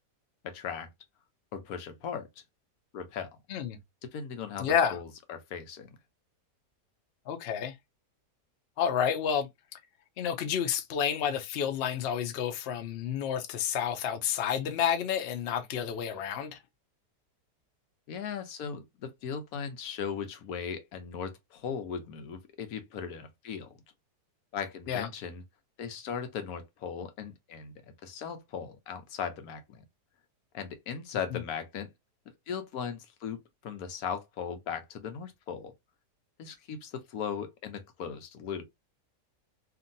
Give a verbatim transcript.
attract, or push apart, repel, Mm. depending on how the Yeah. poles are facing. Okay. All right. Well, you know, could you explain why the field lines always go from north to south outside the magnet and not the other way around? Yeah, so the field lines show which way a north pole would move if you put it in a field. By Yeah. convention, they start at the North Pole and end at the South Pole outside the magnet. And inside the Mhm. magnet, the field lines loop from the South Pole back to the North Pole. This keeps the flow in a closed loop.